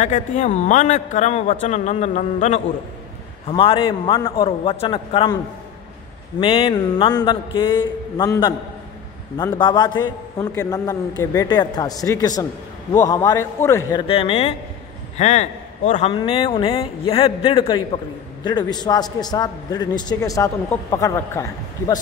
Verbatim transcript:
क्या कहती हैं? मन कर्म वचन नंद नंदन उर। हमारे मन और वचन कर्म में नंदन के नंदन नंद बाबा थे, उनके नंदन के बेटे अर्थात श्री कृष्ण वो हमारे उर हृदय में हैं और हमने उन्हें यह दृढ़ करी पकड़ी, दृढ़ विश्वास के साथ, दृढ़ निश्चय के साथ उनको पकड़ रखा है कि बस